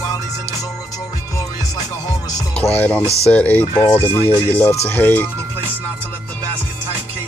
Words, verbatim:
Quiet on the set, eight ball, the Neo you love to hate.